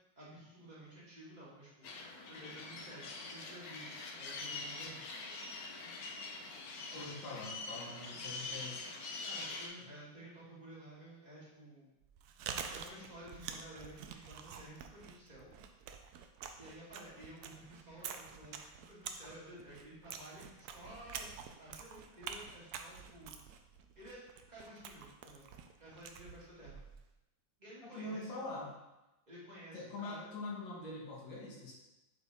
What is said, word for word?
absurdamente antigo, não, mas, tipo, foi meio dois mil e sete. Não tinha visto. Era tudo muito falar, fala, não sei se é. A Tony Toca Gurren Lagann é, tipo, é uma história de uma galera que está na Terra do céu. E aí aparece, e o principal, o do céu, ele trabalha só a ser ele é só, tipo, ele é casinho, casinho pra essa terra. Ele conhece. Ele conhece. Como é o nome dele em português?